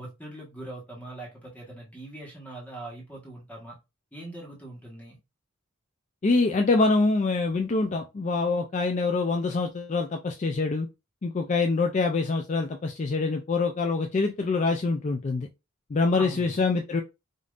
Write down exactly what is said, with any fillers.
ఒత్తిడులకు గురవుతామా? లేకపోతే ఏదైనా డీవియేషన్ అదా అయిపోతూ ఉంటామా? ఏం జరుగుతూ ఉంటుంది? ఇది అంటే మనం ఆహ్, వింటూ ఉంటాం. వ ఒకాయన ఎవరో వంద సంవత్సరాలు తపస్సు చేశాడు. ఇంకొకాయన నూట యాభై సంవత్సరాలు తపస్సు చేశాడని పూర్వకాలం ఒక చరిత్రలో రాసి ఉంటూ ఉంటుంది. బ్రహ్మర్షి అవును. విశ్వామిత్రుడు